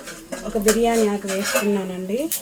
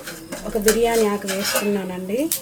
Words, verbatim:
ఒక బిర్యానీ ఆకు వేసుకున్నానండి.